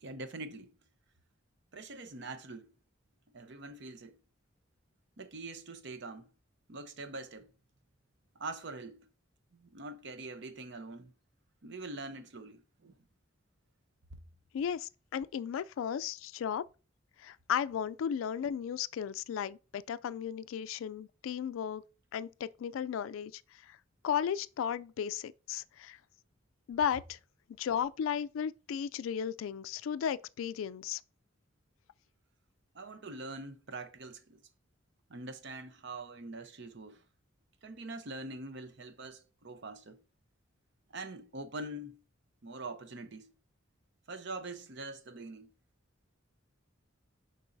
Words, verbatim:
Yeah, definitely. Pressure is natural. Everyone feels it. The key is to stay calm, work step by step, ask for help, not carry everything alone. We will learn it slowly. Yes, and in my first job, I want to learn a new skills like better communication, teamwork, and technical knowledge. College taught basics, but job life will teach real things through the experience. I want to learn practical skills, understand how industries work. Continuous learning will help us grow faster and open more opportunities. First job is just the beginning.